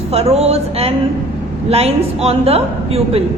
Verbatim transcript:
furrows and lines on the pupil.